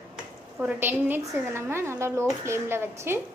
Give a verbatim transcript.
ஒரு ten minutes இதை நம்ம நல்லா லோ ஃப்ளேமில் வச்சு